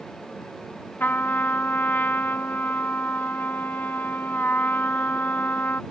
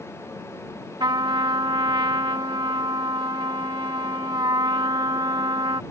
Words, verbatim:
(no speech)